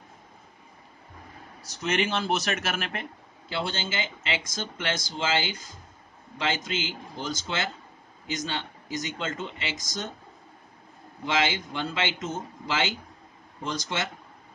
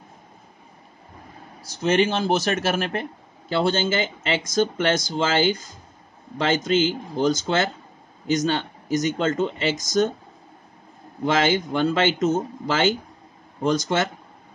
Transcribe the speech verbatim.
squaring on both side करने पे क्या हो जाएंगे, x plus Y by three whole square is ना is equal to x Y one by two by whole square